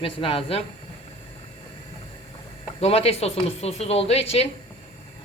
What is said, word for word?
lazım. Domates sosumuz susuz olduğu için